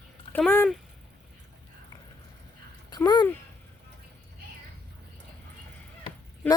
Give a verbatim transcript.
Come on. Come on.